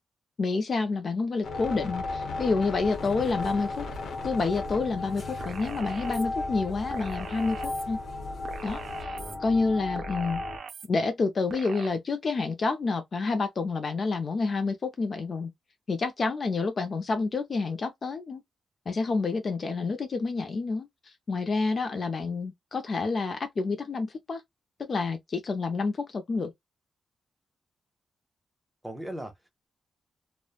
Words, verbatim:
Miễn sao là bạn hông phải lịch cố định, ví dụ như bảy giờ tối làm ba mươi phút, cứ bảy giờ tối làm ba mươi phút, còn nếu mà bạn thấy ba mươi phút nhiều quá, bạn làm hai mươi phút thôi. Đó, coi như là, ừm, để từ từ, ví dụ như là trước cái hạn chót nộp khoảng hai ba tuần là bạn đã làm mỗi ngày hai mươi phút như vậy rồi, thì chắc chắn là nhiều lúc bạn còn xong trước khi hạn chót tới nữa, bạn sẽ không bị cái tình trạng là nước tới chân mới nhảy nữa. Ngoài ra đó là bạn có thể là áp dụng quy tắc năm phút á, tức là chỉ cần làm năm phút thôi cũng được. Có nghĩa là